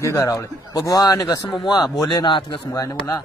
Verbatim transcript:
के घर आवले भगवान कसम मुआ भोलेनाथ कसम गाने बोला